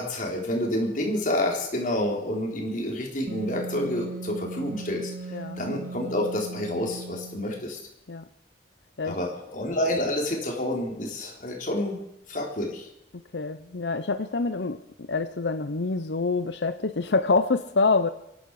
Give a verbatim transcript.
Zeit, wenn du dem Ding sagst, genau, und ihm die richtigen Werkzeuge zur Mhm. Verfügung stellst, Ja. dann kommt auch das bei raus, was du möchtest. Ja. Ja, ich Aber online alles hinzuhauen, ist halt schon fragwürdig. Okay. Ja, ich habe mich damit, um ehrlich zu sein, noch nie so beschäftigt. Ich verkaufe es zwar, aber